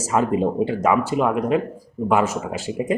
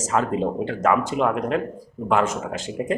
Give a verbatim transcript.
ছাড় দিল, ওইটার দাম ছিল আগে ধরেন বারোশো টাকা, সেটাকে